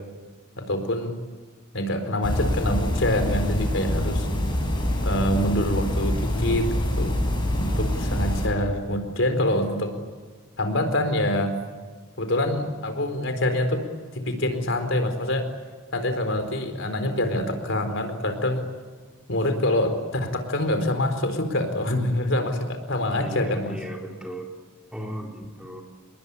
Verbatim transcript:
ataupun nggak kena macet kena hujan kan, jadi kayak harus uh, mundur waktu dikit gitu untuk bisa ngajar. Kemudian kalau untuk hambatan ya kebetulan aku ngajarnya tuh dibikin santai mas, maksudnya santai dalam arti anaknya biar nggak tegang kan. Kadang murid kalau udah tegang nggak bisa masuk juga tuh sama sama aja kan mas. Iya betul. Oh gitu.